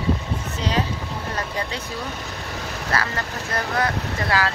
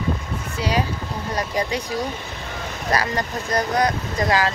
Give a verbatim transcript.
ꯁꯦ ꯍꯜꯂꯛꯀꯦ ꯑꯇꯩꯁꯨ ꯌꯥꯝꯅ ꯐꯖꯕ ꯖꯒꯥ